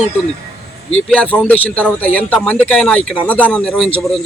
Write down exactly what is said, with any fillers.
ఉంటుంది. VPR foundation తర్వాత ఎంత మందికైనా ఇక్కడ అన్నదానం నిర్వహించబడింది.